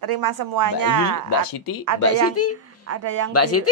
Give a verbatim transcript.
terima semuanya. Mbak Yuli, Mbak Siti, ada Mbak yang, Siti. Ada yang Mbak di... Siti.